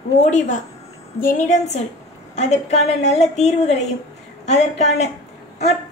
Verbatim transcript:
ஓடி வா, என்னிடம் சொல். அதற்கான நல்ல தீர்வுகளையும் அதற்கான